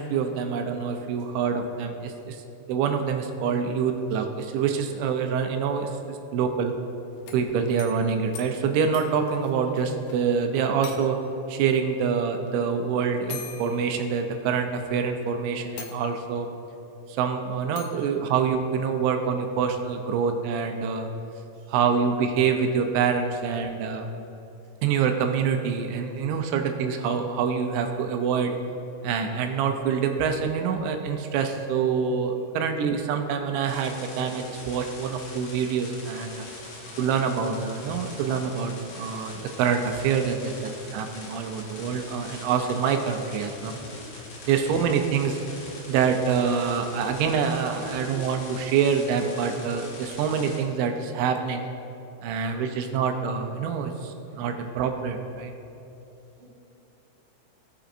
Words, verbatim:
few of them. I don't know if you heard of them. It's, it's the one of them is called Youth Club, it's, which is uh, run- you know it's, it's local people, they are running it, right? So they are not talking about just the, they are also sharing the the world information, the, the current affair information, and also some uh, you know uh, how you you know work on your personal growth, and uh, how you behave with your parents, and uh, in your community, and you know certain things, how how you have to avoid, and, and not feel depressed, and you know uh, in stress. So currently, sometime when I had the time, I just watched one of two videos, and uh, to learn about uh, you know to learn about uh, the current affair that, that that's happening all over the world, uh, and also my country as well. There's so many things that uh, again I, I don't want to share them, but uh, there's so many things that is happening, uh, which is not uh, you know it's not appropriate, right?